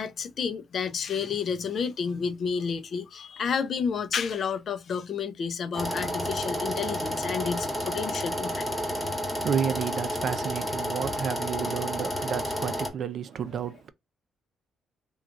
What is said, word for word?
That's a theme that's really resonating with me lately. I have been watching a lot of documentaries about artificial intelligence and its potential impact. Really, that's fascinating. What have you learned that's particularly stood out?